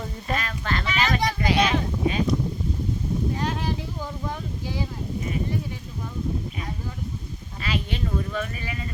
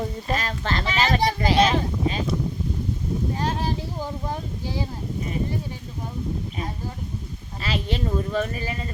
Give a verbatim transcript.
ஒரு பவுன் செய்யணும், ரெண்டு பவுன் அதோட. ஏன் ஒரு பவுன் இல்லைன்னு